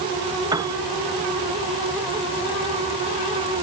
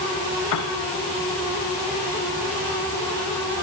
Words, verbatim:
(no speech)